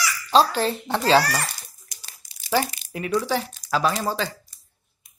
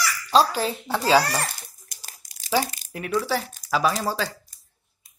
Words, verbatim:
Oke, nanti ya, Bang. Teh, ini dulu teh. Abangnya mau teh.